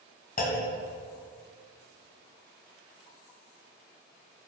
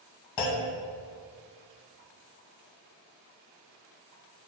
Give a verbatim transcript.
(no speech)